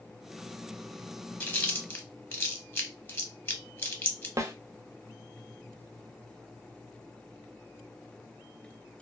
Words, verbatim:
(no speech)